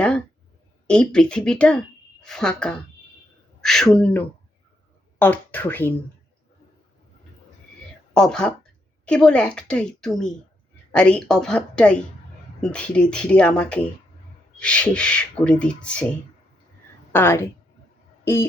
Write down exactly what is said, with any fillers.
এই পৃথিবীটা ফাঁকা, শূন্য, অর্থহীন। অভাব কেবল একটাই, তুমি। আর এই অভাবটাই ধীরে ধীরে আমাকে শেষ করে দিচ্ছে। আর এই